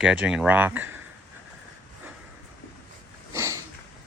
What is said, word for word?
edging and rock.